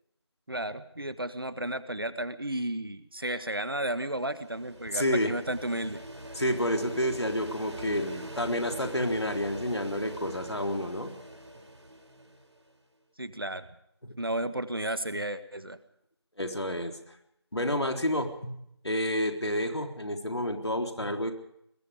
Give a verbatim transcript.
Claro, y de paso uno aprende a pelear también. Y se, se gana de amigo a Baki también, porque Baki es Sí, bastante humilde. sí, por eso te decía yo como que él también hasta terminaría enseñándole cosas a uno, ¿no? Sí, claro. Una buena oportunidad sería esa. Eso es. Bueno, Máximo, eh, te dejo en este momento a buscar algo de